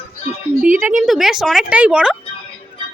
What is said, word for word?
দিদিটা কিন্তু বেশ অনেকটাই বড়।